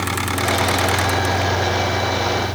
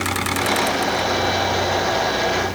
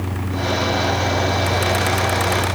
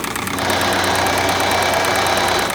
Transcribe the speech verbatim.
(no speech)